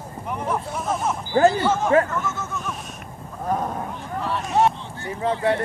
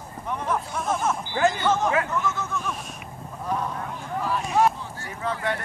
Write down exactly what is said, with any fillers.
Ready? Go, go, go, go, go. Team Rob, ready?